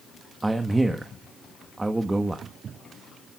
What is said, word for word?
I am here. I will go up.